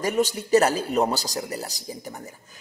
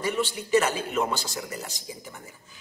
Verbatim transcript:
modelos literales y lo vamos a hacer de la siguiente manera.